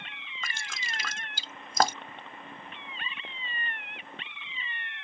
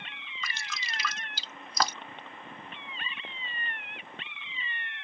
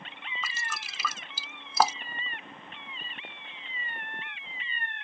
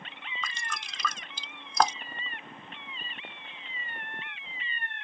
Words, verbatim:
(no speech)